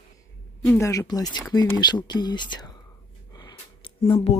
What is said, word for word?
Даже пластиковые вешалки есть. Набор.